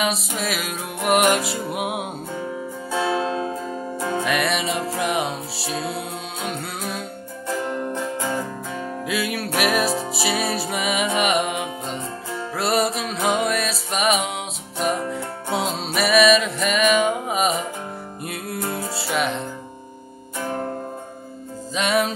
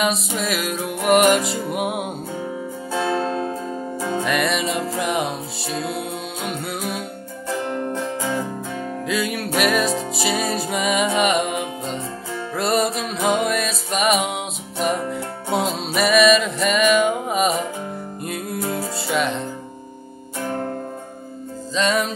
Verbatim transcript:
I swear to what you want, and I promise you the moon. Do your best to change my heart, but broken always falls apart. No matter how hard you try, 'cause I'm